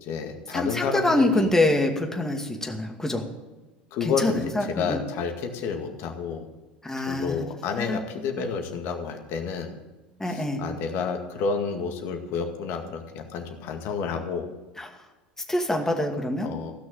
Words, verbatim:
이제 상 다른 상대방이 사람들은 근데 불편할 수 있잖아요. 그죠? 그거를 괜찮아요? 인제 사 제가 예. 잘 캐치를 못하고 아. 주로 아내가 피드백을 준다고 할 때는 예예. '아 내가 그런 모습을 보였구나.' 그렇게 약간 좀 반성을 하고 스트레스 안 받아요 그러면? 어